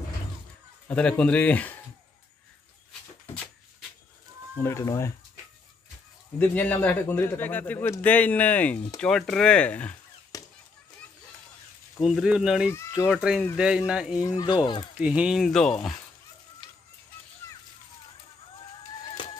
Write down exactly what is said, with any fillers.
आता कुंद्री मुंडे नय इदिप नेल नाम हटे कुंद्री तक गाती को देई नै चोट रे कुंद्री नणी चोट रे देई ना इन दो तिहिन दो